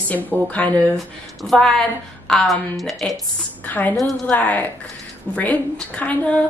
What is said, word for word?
simple kind of vibe. Um, it's kind of like ribbed kind of,